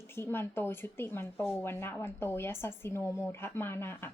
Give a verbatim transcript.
ทิมันโตชุติมันโตวันนะวันโตยสัสสิโนโมทะมานา